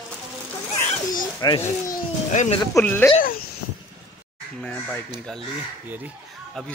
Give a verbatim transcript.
अरे मेरे पुल्ले। मैं बाइक निकाल ली ये रही। अब